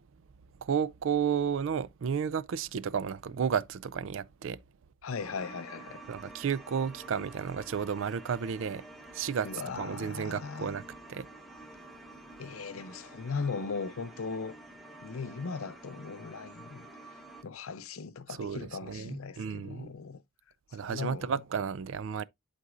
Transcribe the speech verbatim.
高校の入学式とかもなんかごがつとかにやって、はいはいはいはいはい。なんか休校期間みたいなのがちょうど丸かぶりで、しがつとかも全然学校なくて。えー、でもそんなのもう本当、ね、今だとオンラインの配信とかできるかもしれないですけども、まだ始まったばっかなんであんまり